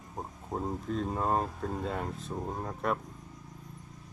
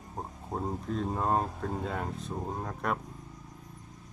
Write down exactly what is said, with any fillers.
ขอบคุณพี่น้องเป็นอย่างสูงนะครับ